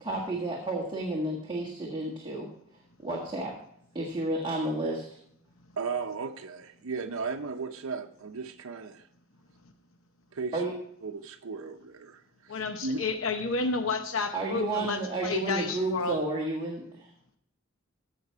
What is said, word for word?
copy that whole thing and then paste it into WhatsApp if you're on the list. Oh, okay. Yeah, no, I have my WhatsApp. I'm just trying to paste a little square over there. When I'm, mm-hmm. Are you in the WhatsApp group? Are you on the, are you in the group though? Are you in?